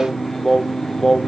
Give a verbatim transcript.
Mom, mom.